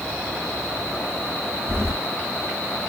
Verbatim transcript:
(no speech)